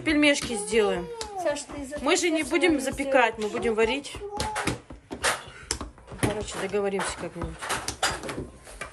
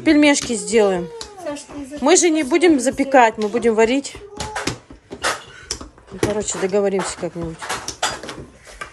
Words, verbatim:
Пельмешки сделаем. Мы же не будем запекать, мы будем варить. Короче, договоримся как-нибудь.